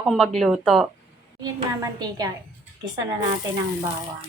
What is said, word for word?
Ako magluto. Init na mantika, kisa na natin ang bawang.